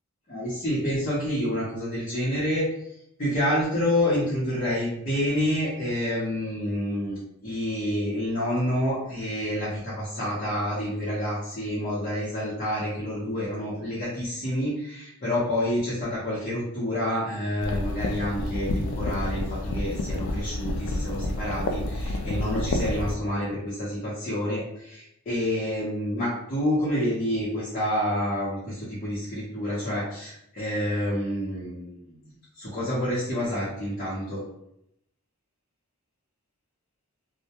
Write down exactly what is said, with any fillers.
Okay, sì, penso anche io una cosa del genere. Più che altro introdurrei bene ehm, i- il nonno e la vita passata dei due ragazzi in modo da esaltare che loro due erano legatissimi, però poi c'è stata qualche rottura, eh, magari anche temporale, il fatto che siano cresciuti, si siano separati e il nonno ci sia rimasto male per questa situazione. E, ma tu come vedi questa, questo tipo di scrittura? Cioè, Ehm, su cosa vorresti basarti intanto?